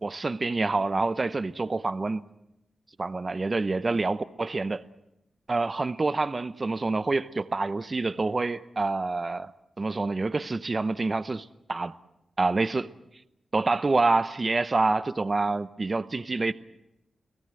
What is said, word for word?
我身边也好，然后在这里做过访问，访问啊，也在也在聊过天的，呃，很多他们怎么说呢？会有有打游戏的都会呃怎么说呢？有一个时期他们经常是打啊、呃、类似 Dota 二啊、C S 啊这种啊比较竞技类